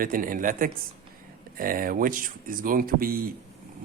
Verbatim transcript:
written in LaTeX, uh, which is going to be